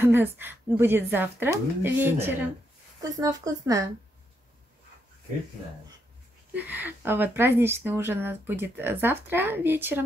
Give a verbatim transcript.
У нас будет завтра вечером. Вкусно-вкусно. Вкусно. Вот праздничный ужин у нас будет завтра вечером.